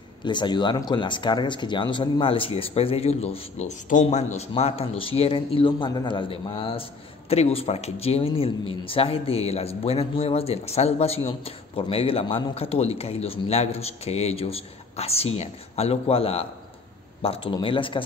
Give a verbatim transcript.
les ayudaron con las cargas que llevan los animales y después de ellos los, los toman, los matan, los hieren y los mandan a las demás tribus para que lleven el mensaje de las buenas nuevas de la salvación por medio de la mano católica y los milagros que ellos hacían, a lo cual a Bartolomé Las Casas